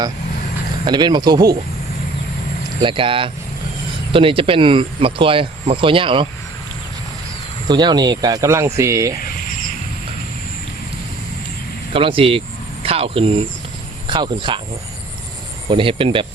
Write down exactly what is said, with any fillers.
อันนี้เป็นหมักถั่วผู้แล้วก็ตัวนี้จะเป็นหมักถั่วหมักถั่วเหย้าเนาะถั่วเหย้านี่ก็กำลังสีกำลังสีข้าวขึ้นข้าวขึ้นข้างคนนี้เห็นเป็นแบบ